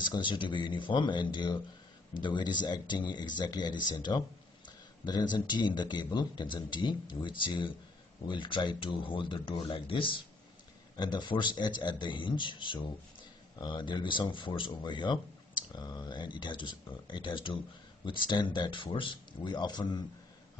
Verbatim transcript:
is considered to be uniform, and uh, the weight is acting exactly at the center. The tension T in the cable, tension T, which uh, will try to hold the door like this, and the force H at the hinge. So uh, there will be some force over here, uh, and it has to uh, it has to withstand that force. We often